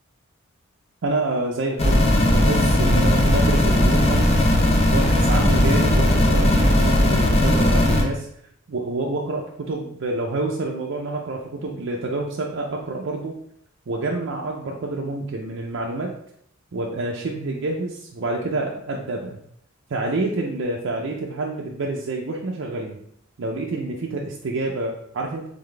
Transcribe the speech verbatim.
انا زي كده بص بدرس العمومه وابحث عن مجال وابحث عن ناس و- و- واقرا في كتب لو هيوصل الموضوع ان انا اقرا في كتب لتجارب سابقه اقرا برضو واجمع اكبر قدر ممكن من المعلومات وابقى شبه جاهز وبعد كده ابدا بقى. فعاليه ال- فعاليه الحل بتبان ازاي واحنا شغالين. لو لقيت ان في استجابه، عارف انت